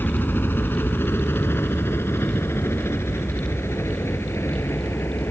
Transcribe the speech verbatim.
(no speech)